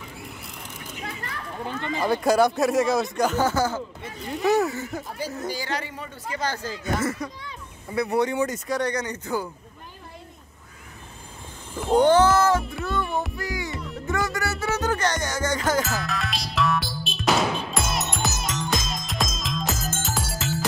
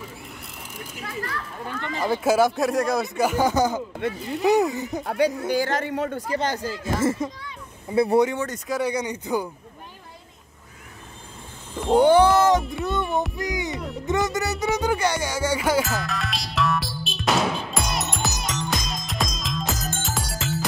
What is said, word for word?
अबे खराब कर देगा उसका। अबे तेरा रिमोट उसके पास है क्या? अबे वो रिमोट इसका रहेगा नहीं तो। ओ ध्रुव ओपी, ध्रुव ध्रुव ध्रुव ध्रुव क्या गया क्या गया।